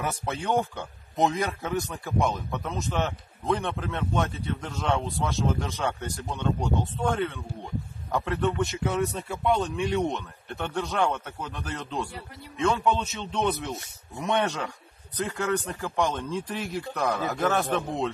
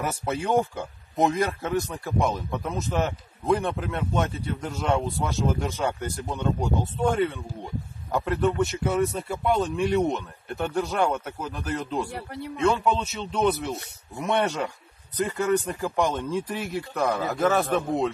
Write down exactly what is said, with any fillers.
распайовка поверх корыстных копалин. Потому что вы, например, платите в державу с вашего держакта, если бы он работал, сто гривен в год, а при добыче корыстных копалин миллионы. Это держава такой надает дозвіл. И он получил дозвіл в межах цих корыстных копалин не три гектара, а гораздо больше.